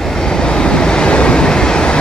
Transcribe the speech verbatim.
(no speech)